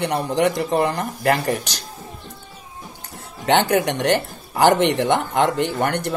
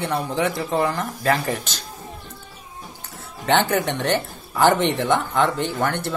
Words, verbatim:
ನಾವು ಮೊದಲೇ ತಿಳ್ಕೊಳ್ಳೋಣ ಬ್ಯಾಂಕ್ ರೇಟ್. ಬ್ಯಾಂಕ್ ರೇಟ್ ಅಂದ್ರೆ ಆರ್ ಬಿ ಐ ಇದಲ್ಲ, ಆರ್ ಬಿ ಐ ವಾಣಿಜ್ಯ